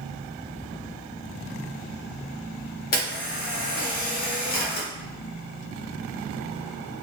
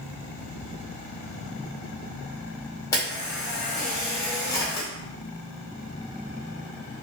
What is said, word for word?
(no speech)